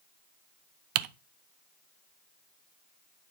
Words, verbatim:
(no speech)